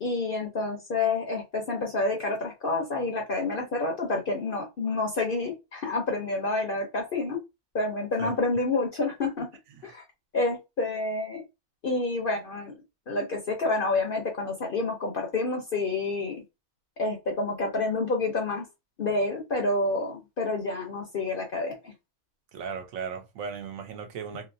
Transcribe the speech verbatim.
Y entonces este, se empezó a dedicar a otras cosas y la academia la cerró, total que no, no seguí aprendiendo a bailar casino, realmente no Claro. aprendí mucho. Este, y bueno, lo que sí es que, bueno, obviamente cuando salimos, compartimos, sí, este, como que aprendo un poquito más de él, pero, pero ya no sigue la academia. Claro, claro. Bueno, y me imagino que una